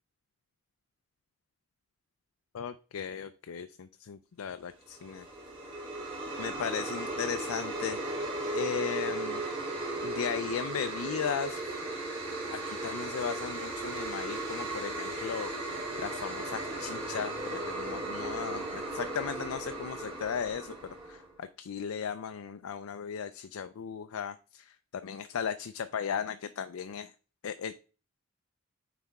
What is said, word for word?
Ok, ok, sí, entonces la verdad que sí me, me parece interesante. Em, de ahí en bebidas, aquí también se basan mucho en el maíz, como por ejemplo la famosa chicha, no- no- exactamente no sé cómo se trae eso, pero aquí le llaman un- a una bebida chicha bruja. También está la chicha payana, que también es, es,